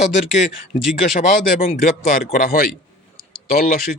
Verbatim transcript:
তাদেরকে জিজ্ঞাসাবাদ এবং গ্রেপ্তার করা হয়। তল্লাশি